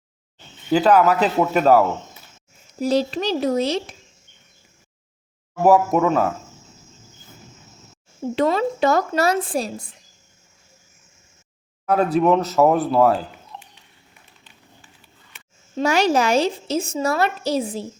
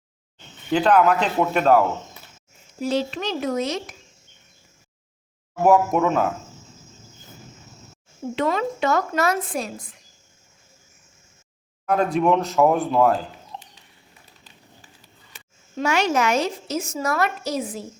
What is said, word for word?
এটা আমাকে করতে দাও। Let me do it. বক করো না। Don't talk nonsense. আমার জীবন সহজ নয়। My life is not easy.